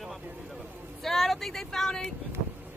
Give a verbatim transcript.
Sir, I don't think they found any.